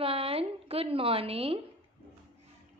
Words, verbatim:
Everyone, good morning.